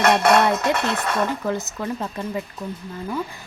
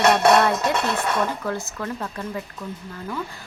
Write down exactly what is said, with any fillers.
డబ్బా అయితే తీసుకొని కొలుసుకొని పక్కన పెట్టుకుంటున్నాను.